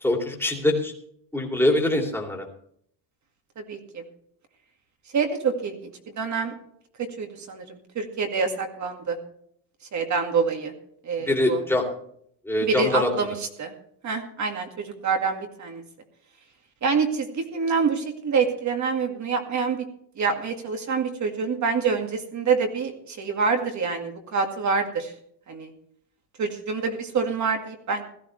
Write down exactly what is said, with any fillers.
o çocuk şiddet uygulayabilir insanlara. Tabii ki. Şey de çok ilginç. Bir dönem Pikachu'ydu sanırım. Türkiye'de yasaklandı şeyden dolayı. E, Biri bu, cam, e, biri camdan atlamıştı. Heh, aynen çocuklardan bir tanesi. Yani çizgi filmden bu şekilde etkilenen ve bunu yapmayan bir yapmaya çalışan bir çocuğun bence öncesinde de bir şeyi vardır yani, vukuatı vardır. Hani çocuğumda bir sorun var deyip ben